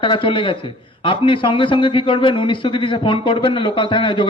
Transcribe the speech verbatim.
টাকা চলে গেছে, আপনি সঙ্গে সঙ্গে কি করবেন, উনিশশো তিরিশে ফোন করবেন না লোকাল থানায় যোগাযোগ